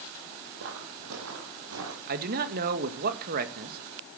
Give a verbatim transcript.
I do not know with what correctness